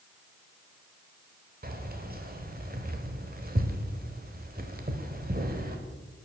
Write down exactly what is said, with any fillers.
(no speech)